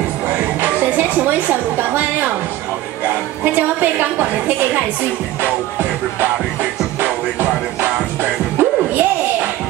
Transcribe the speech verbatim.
首先，请问小卢，赶快哦，他将要背钢管的，可以给他水。